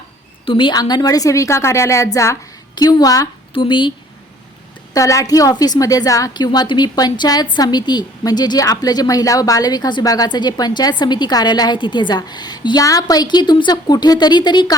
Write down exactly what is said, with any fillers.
तुम्ही अंगणवाडी सेविका कार्यालयात जा किंवा तुम्ही तलाठी ऑफिसमध्ये जा किंवा तुम्ही पंचायत समिती म्हणजे जे आपलं जे महिला व बालविकास विभागाचं जे पंचायत समिती कार्यालय आहे तिथे जा. यापैकी तुमचं कुठेतरी तरी